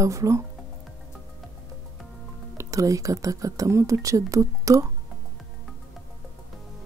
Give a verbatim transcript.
pavuro turayikatakatamo uduce duto